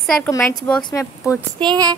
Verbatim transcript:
sir comments box में पूछते हैं